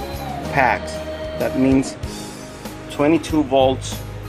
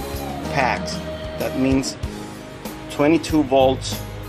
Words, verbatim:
packed. That means twenty-two volts